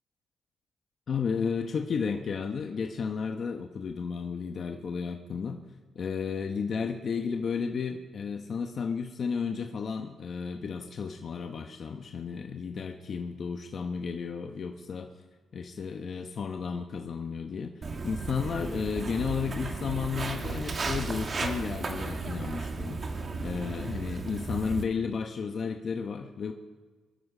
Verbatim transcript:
Abi e, çok iyi denk geldi. Geçenlerde okuduydum ben bu liderlik olayı hakkında. E, liderlikle ilgili böyle bir e, sanırsam yüz sene önce falan e, biraz çalışmalara başlanmış. Hani lider kim, doğuştan mı geliyor yoksa işte e, sonradan mı kazanılıyor diye. İnsanlar e, genel olarak ilk zamanlarda hep böyle doğuştan geldiğine inanmış buna. E, hani insanların belli başlı özellikleri var ve